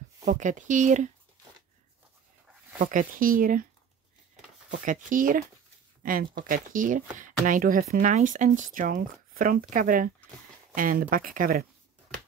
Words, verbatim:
pocket here, pocket here, pocket here, and pocket here. And I do have nice and strong front cover and back cover.